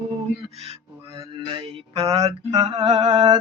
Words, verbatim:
walay pag-asa.